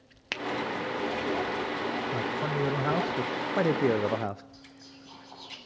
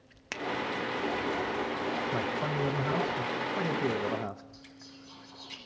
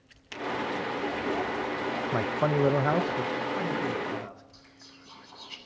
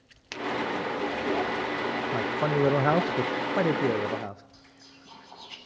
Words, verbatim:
My funny little house with quite a dear little house.